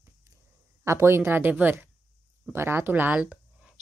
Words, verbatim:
Apoi, într-adevăr, împăratul alb